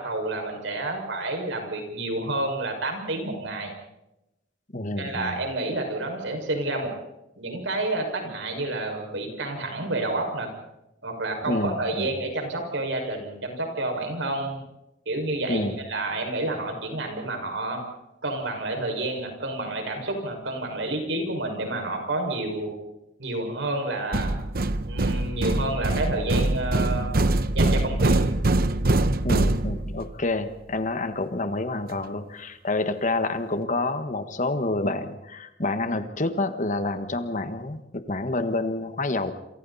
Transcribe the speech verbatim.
đầu là mình sẽ phải làm việc nhiều hơn là tám tiếng một ngày. Ừ. Nên là em nghĩ là từ đó nó sẽ sinh ra một những cái tác hại như là bị căng thẳng về đầu óc nè, hoặc là không ừ. có thời gian để chăm sóc cho gia đình, chăm sóc cho bản thân, kiểu như vậy. Ừ. Nên là em nghĩ là họ chuyển ngành để mà họ cân bằng lại thời gian nè, cân bằng lại cảm xúc nè, cân bằng lại lý trí của mình để mà họ có nhiều nhiều hơn là nhiều hơn là cái thời gian uh, dành cho công việc. Ừ, ok, em nói anh cũng đồng ý hoàn toàn luôn. Tại vì thật ra là anh cũng có một số người bạn bạn anh hồi trước á, là làm trong mảng mảng bên bên hóa dầu.